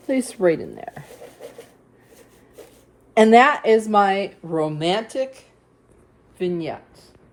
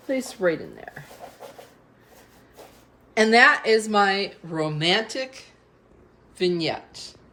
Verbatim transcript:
Place right in there. And that is my romantic vignette.